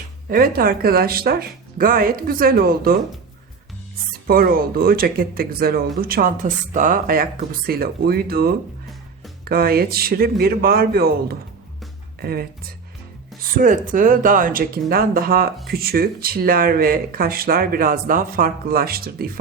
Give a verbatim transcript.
Evet arkadaşlar, gayet güzel oldu. Spor oldu, ceket de güzel oldu. Çantası da ayakkabısıyla uydu. Gayet şirin bir Barbie oldu. Evet. Suratı daha öncekinden daha küçük. Çiller ve kaşlar biraz daha farklılaştırdı.